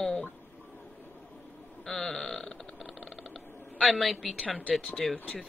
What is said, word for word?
uh, I might be tempted to do two